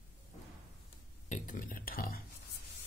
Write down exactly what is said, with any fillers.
एक मिनट, हाँ